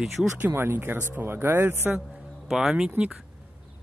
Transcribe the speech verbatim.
Речушки маленькая располагается памятник